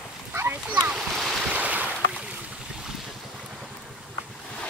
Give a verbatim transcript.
(no speech)